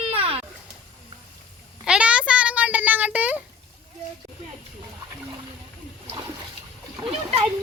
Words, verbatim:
എടാ സാധനം കൊണ്ടന്നെ അങ്ങോട്ട്